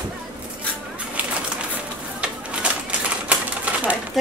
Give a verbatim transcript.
(no speech)